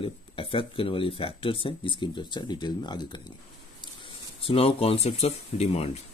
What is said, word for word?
Affect करने वाले factors हैं जिसकी हम चर्चा डिटेल में आगे करेंगे। So now concepts of demand.